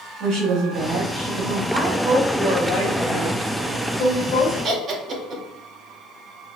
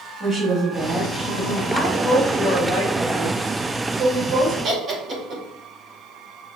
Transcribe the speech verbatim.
When she wasn't there, she was in the back. So we both